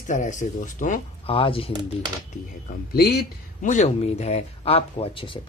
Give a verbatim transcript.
इस तरह से दोस्तों आज हिंदी होती है कंप्लीट। मुझे उम्मीद है आपको अच्छे से